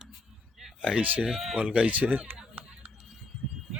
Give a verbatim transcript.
আহিছে, বল গাইছে।